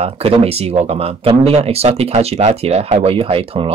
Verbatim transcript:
佢都未試過咁啊。咁呢間 Exotica Gelati 咧係位於喺銅鑼